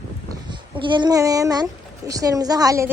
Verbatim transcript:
Gidelim eve hemen. İşlerimizi halledelim.